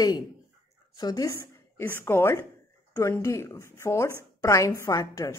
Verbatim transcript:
So this is called twenty-four prime factors.